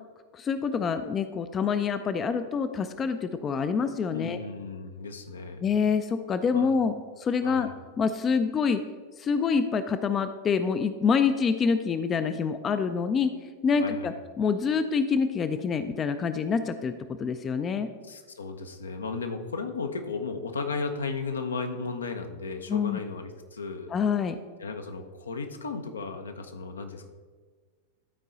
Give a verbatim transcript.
そういうことがね、こうたまにやっぱりあると助かるっていうところはありますよね。ええ、そっか、でも、それが、ま、すっごいすごいいっぱい固まって、もうい毎日息抜きみたいな日もあるのに、ない時はもうずっと息抜きができないみたいな感じになっちゃってるってことですよね。うん。はい。